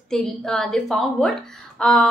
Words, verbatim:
they uh, they found what uh,